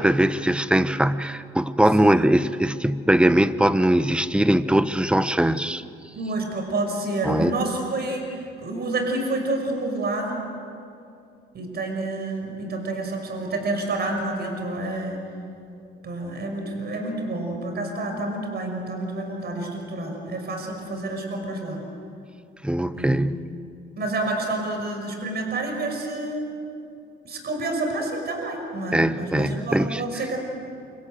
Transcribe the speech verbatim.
ver se eles têm de facto, porque pode não, esse, esse tipo de pagamento pode não existir em todos os Auchans, Pois, pá, pode ser. não O é? nosso foi, o daqui foi todo remodelado e tem, eh, então tem essa opção. Até tem restaurante lá dentro. É, pá, é muito, é muito bom. Por acaso está, está muito bem, está muito bem montado e estruturado. É fácil de fazer as compras lá. Ok. Mas é uma questão de, de- de experimentar e ver se, se compensa para si também, não é? É, Às é, vezes tem pode, que, pode ser que